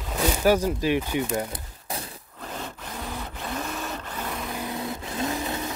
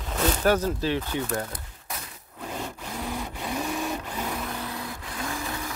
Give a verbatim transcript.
it doesn't do too bad.